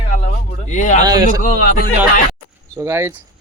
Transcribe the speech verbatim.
so guys